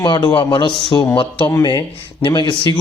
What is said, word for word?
ಮಾಡುವ ಮನಸ್ಸು ಮತ್ತೊಮ್ಮೆ ನಿಮಗೆ ಸಿಗು